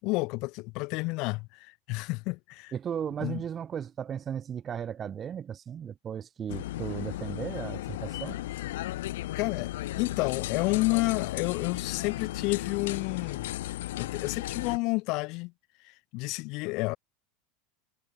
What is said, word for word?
Oca, para terminar. E tu, mas me diz uma coisa, tu tá pensando em seguir carreira acadêmica, assim, depois que tu defender a dissertação? Cara, então, é uma. Eu, eu sempre tive um. Eu sempre tive uma vontade de seguir. É,